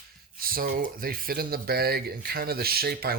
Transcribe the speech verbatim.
so they fit in the bag in kind of the shape I